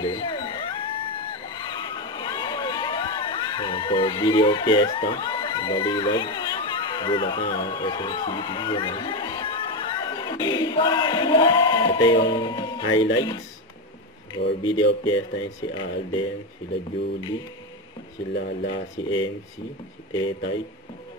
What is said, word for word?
đến ke video Fiesta kembali lagi bolanya S M C tiga ni. Ito yung highlights for video Fiesta ni si Alden, sila Julie, sila La, si M C, si Tetay,